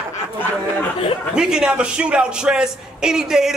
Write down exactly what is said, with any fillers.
We can have a shootout, Trez, any day of the